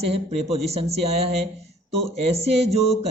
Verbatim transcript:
से है, प्रीपोजिशन से आया है। तो ऐसे जो